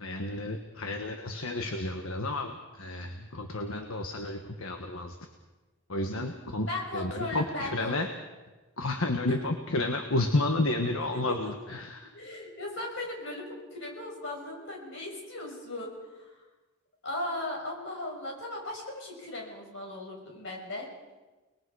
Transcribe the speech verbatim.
Hayalleri, hayallerini suya düşüreceğim biraz ama e, kontrol bende olsa Lollipop'u yağdırmazdım. O yüzden kon- Ben e, kontrolüm Lollipop bende. küreme Lollipop küreme uzmanı diye biri olmazdı. Ya sen benim Lollipop küreme uzmanlığımda ne istiyorsun? Aa, Allah Allah. Tamam, başka bir şey küreme uzmanı olurdum ben de.